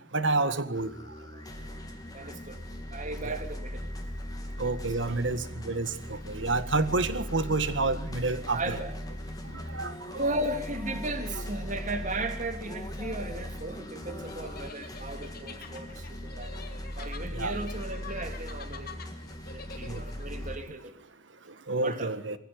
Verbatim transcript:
but I also bold. That is good. I bat in the middle. Okay, your middle is middle is okay. Yeah, third position or fourth position or middle I after that? bat. Uh, it depends. Like I bat at event three or event four. It depends upon whether how the coach wants to do that. Or even here Yeah. also when I play, I play normally. Very, very gully cricket. But Okay, uh, okay.